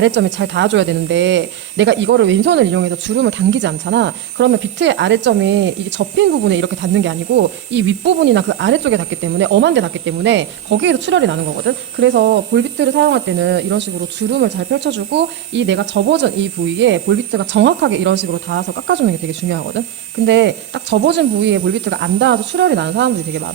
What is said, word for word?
아래점이 잘 닿아줘야 되는데 내가 이거를 왼손을 이용해서 주름을 당기지 않잖아. 그러면 비트의 아래점이 이게 접힌 부분에 이렇게 닿는 게 아니고 이 윗부분이나 그 아래쪽에 닿기 때문에 엄한 데 닿기 때문에 거기에서 출혈이 나는 거거든. 그래서 볼비트를 사용할 때는 이런 식으로 주름을 잘 펼쳐주고 이 내가 접어진 이 부위에 볼비트가 정확하게 이런 식으로 닿아서 깎아주는 게 되게 중요하거든. 근데 딱 접어진 부위에 볼비트가 안 닿아서 출혈이 나는 사람들이 되게 많아.